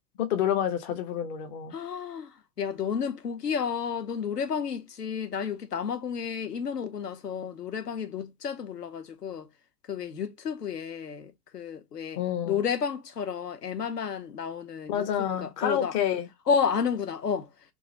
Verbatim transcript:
그것도 노래방에서 자주 부르는 노래고. 야 너는 복이야. 넌 노래방이 있지. 나 여기 남아공에 이민 오고 나서 노래방이 노자도 몰라 가지고 그 왜 유튜브에 그 왜 어. 노래방처럼 에마만 나오는 맞아. 유튜브인가 어 나 카라오케. 어 아는구나. 어.